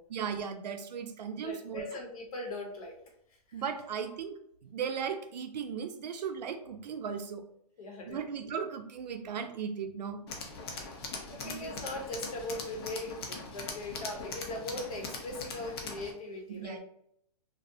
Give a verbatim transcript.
Yeah, yeah, that sweets consumes But, more but time. some people don't like. But I think they like eating means they should like cooking also. Yeah, But definitely. without cooking, we can't eat it, no? Cooking is not just about preparing food, but it, uh, it is about expressing our creativity, Yeah, right?